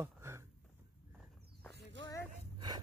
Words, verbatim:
Llegó él.